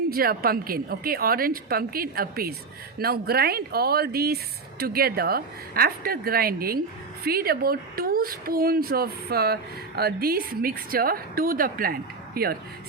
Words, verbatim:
Uh, pumpkin, okay, orange pumpkin a piece. Now grind all these together. After grinding, feed about two spoons of uh, uh, this mixture to the plant. Here,